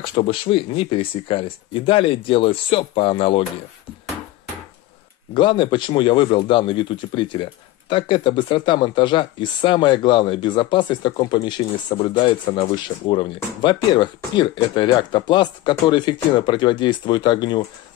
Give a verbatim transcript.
чтобы швы не пересекались. И далее делаю все по аналогии. Главное, почему я выбрал данный вид утеплителя, так это быстрота монтажа и самое главное, безопасность в таком помещении соблюдается на высшем уровне. Во-первых, пир — это реактопласт, который эффективно противодействует огню.